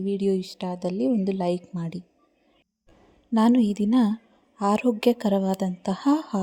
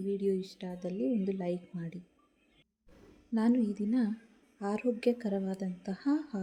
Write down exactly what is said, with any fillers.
Video ಇಷ್ಟ ಆದಲ್ಲಿ ಒಂದು ಲೈಕ್ ಮಾಡಿ. ನಾನು ಈ ದಿನ ಆರೋಗ್ಯಕರವಾದಂತಹ